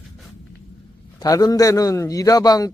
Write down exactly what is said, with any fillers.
다른 데는 일화방